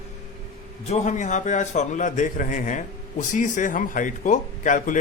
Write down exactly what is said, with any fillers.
जो हम यहाँ पे आज फॉर्मूला देख रहे हैं उसी से हम हाइट को कैलकुलेट